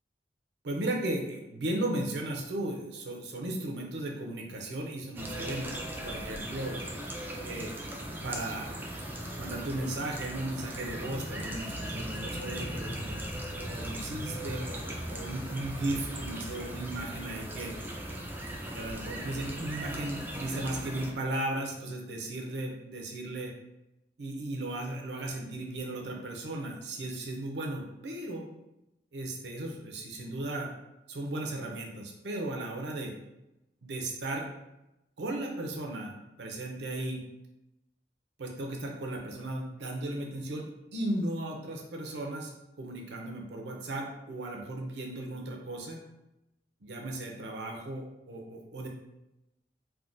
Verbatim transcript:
Pues mira que bien lo mencionas tú, son son instrumentos de comunicación y se nos sirven, por ejemplo, eh, para mandar tu mensaje, un mensaje de voz, te mando un mensaje de voz: "Hey, qué bueno que que conociste", o un un GIF, no sé, una imagen ahí que, eh, como dicen, una imagen dice más que mil palabras, entonces decirle decirle y y lo haga lo haga sentir bien a la otra persona, sí es sí es muy bueno, pero, este, esos sí, sin duda son buenas herramientas, pero a la hora de de estar con la persona presente ahí, pues tengo que estar con la persona dándole mi atención y no a otras personas comunicándome por WhatsApp o a lo mejor viendo alguna otra cosa, llámese de trabajo o o o de